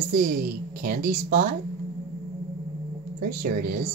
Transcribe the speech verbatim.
Is the candy spot? Pretty sure it is.